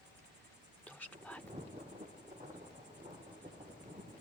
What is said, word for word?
Дощ падає.